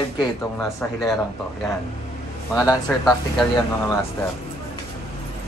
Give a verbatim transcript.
five K itong nasa hilerang to. Yan. Mga Lancer tactical yan mga master.